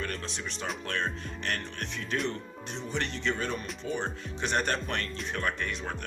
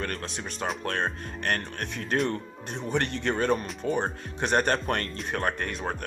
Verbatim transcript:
rid of a superstar player? And if you do, then what do you get rid of him for? Because at that point, you feel like he's worth